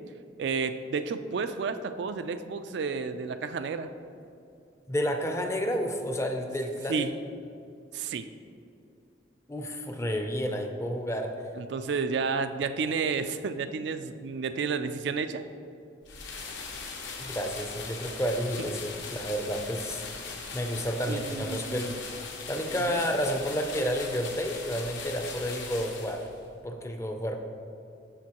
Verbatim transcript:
Eh, de hecho, puedes jugar hasta juegos del Xbox eh, de la caja negra. De la caja negra, uf, o sea, el del clásico. Sí, sí. Uf, re bien, ahí puedo jugar. Entonces ya, ya tienes, ya tienes, ya tienes la decisión hecha. Gracias, sí, yo creo que va a elegir ese. La verdad, pues me gusta también, digamos que el- la única razón por la que era el Birthday realmente era por el God of War, porque el God of War